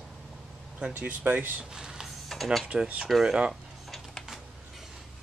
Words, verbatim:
plenty of space enough to screw it up.